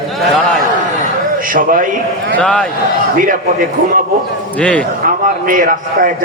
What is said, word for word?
সবাই নিরাপদে ঘুমাবো। আমার মেয়ে রাস্তায়